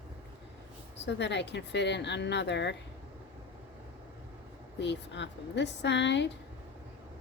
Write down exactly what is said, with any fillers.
so that I can fit in another leaf off of this side.